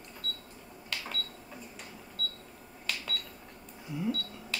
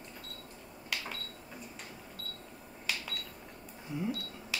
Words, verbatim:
Hmm?